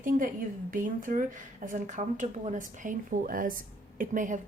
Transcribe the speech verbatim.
Everything that you've been through, as uncomfortable and as painful as it may have